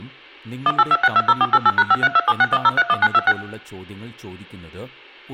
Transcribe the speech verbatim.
നിങ്ങളുടെ കമ്പനിയുടെ മൂല്യം എന്താണ് എന്നതുപോലുള്ള ചോദ്യങ്ങൾ ചോദിക്കുന്നത്